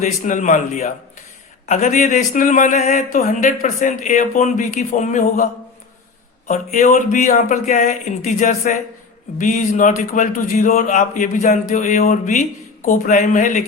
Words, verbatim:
Rational मान लिया। अगर ये रेशनल माना है तो हंड्रेड परसेंट ए अपॉन बी की फॉर्म में होगा, और ए और बी यहाँ पर क्या है, इंटीजर्स है, B is not equal to zero, और आप ये भी जानते हो ए और बी को प्राइम है, लेकिन